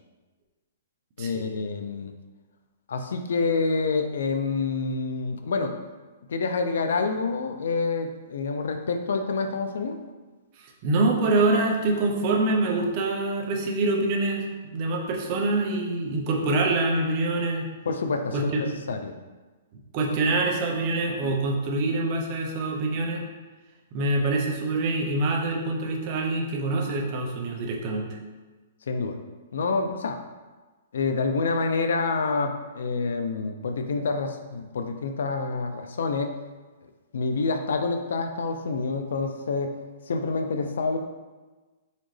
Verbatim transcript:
Sí. Eh, así que, em, bueno, ¿quieres agregar algo, eh, digamos, respecto al tema de Estados Unidos? No, por ahora estoy conforme, me gusta recibir opiniones de más personas y incorporarlas a mis opiniones, Por supuesto, súper cuestion- necesario. cuestionar esas opiniones o construir en base a esas opiniones. Me parece súper bien y más desde el punto de vista de alguien que conoce de Estados Unidos directamente. Sin duda. No, o sea, eh, de alguna manera, em, por distintas, raz- por distintas razones, mi vida está conectada a Estados Unidos, entonces siempre me ha interesado